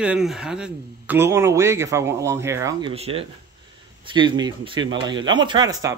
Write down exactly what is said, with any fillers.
And I just glue on a wig if I want long hair. I don't give a shit. Excuse me, excuse my language. I'm gonna try to stop